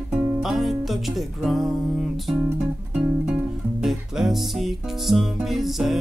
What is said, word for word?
I touch the ground. The classic song is